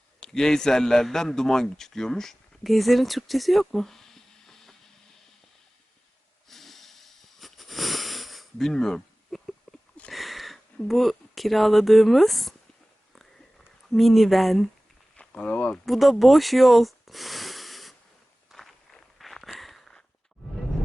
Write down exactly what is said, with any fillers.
Geyserlerden duman çıkıyormuş. Geyserin Türkçesi yok mu? Bilmiyorum. Bu kiraladığımız minivan. Araba. Bu da boş yol.